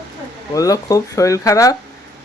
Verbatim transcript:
বললো খুব শরীর খারাপ,